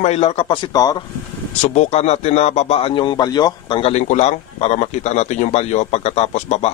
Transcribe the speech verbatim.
Mailar kapasitor, subukan natin na babaan yung balyo. Tanggalin ko lang para makita natin yung balyo pagkatapos babaan.